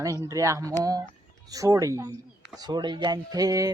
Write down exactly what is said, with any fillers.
हिंड्रिया हम छोड़ी छोड़ी जान फिर